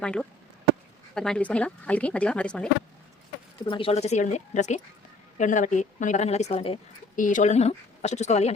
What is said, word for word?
పాయింట్లు పది పాయింట్లు తీసుకొని ఇలా ఐదుకి మధ్యగా మన తీసుకోండి. ఇప్పుడు మనకి షోల్డర్ వచ్చేసి ఏడు ఉంది డ్రెస్కి, ఏడు ఉంది కాబట్టి మనం ఈ బరాన్ని ఎలా తీసుకోవాలంటే ఈ షోల్డర్ని మనం ఫస్ట్ చూసుకోవాలి.